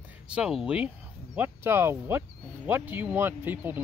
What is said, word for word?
So Lee, what uh, what what do you want people to